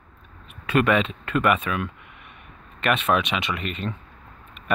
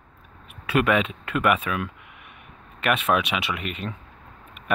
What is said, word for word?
two bed, two bathroom, gas fired central heating.